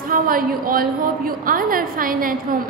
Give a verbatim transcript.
How are you all? Hope you all are fine at home